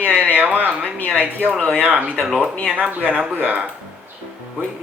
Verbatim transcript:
มีอะไรแล้วอ่ะไม่มีอะไรเที่ยวเลยอ่ะมีแต่รถเนี่ยน่าเบื่อน่าเบื่ออุ้ย